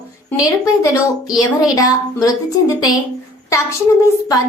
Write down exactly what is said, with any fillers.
నిరుపేదలు ఎవరైనా మృతి చెందితే తక్షణమే